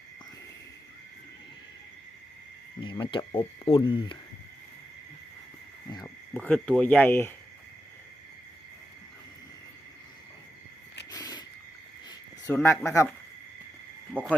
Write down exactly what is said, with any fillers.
นี่มันจะอบอุ่นนะครับมันคือตัวใหญ่สุนัขนะครับบ่ค่อย